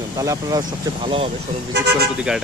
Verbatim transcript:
তাহলে আপনারা সবচেয়ে ভালো হবে শোরুম ভিজিট করে যদি গাড়িটা